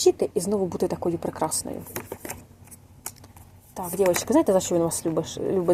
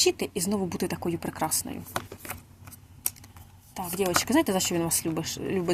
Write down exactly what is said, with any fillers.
і знову бути такою прекрасною. Так, дівчатки, знаєте, за що він вас любить?